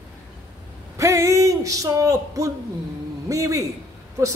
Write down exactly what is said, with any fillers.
เพลงสอบปุ่นมีวี